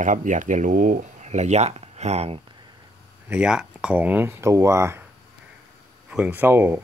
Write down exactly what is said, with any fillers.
นะครับอยากจะรู้ระยะห่างระยะของตัวเฟืองโซ่